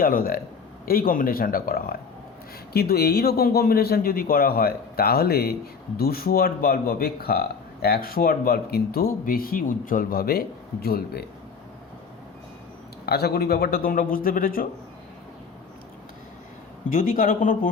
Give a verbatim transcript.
আলো দেয়, এই কম্বিনেশানটা করা হয়। কিন্তু এই রকম কম্বিনেশান যদি করা হয় তাহলে দুশো ওয়াট বাল্ব অপেক্ষা একশো ওয়াট বাল্ব কিন্তু বেশি উজ্জ্বলভাবে জ্বলবে। আশা করি ব্যাপারটা তোমরা বুঝতে পেরেছো। যদি কারো কোনো